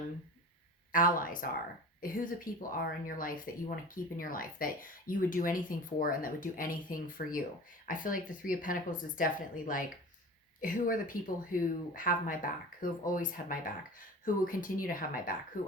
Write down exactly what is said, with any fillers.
allies are, who the people are in your life that you want to keep in your life, that you would do anything for and that would do anything for you. I feel like the Three of Pentacles is definitely like, who are the people who have my back, who have always had my back, who will continue to have my back, who